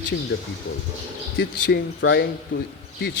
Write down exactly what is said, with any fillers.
teaching the people, teaching, trying to teach